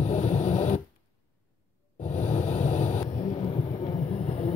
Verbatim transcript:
(no speech)